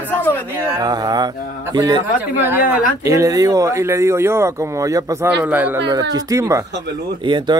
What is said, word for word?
Ajá. Y le, y le digo, y le digo yo, como había pasado lo de la, la, la chistimba. Y entonces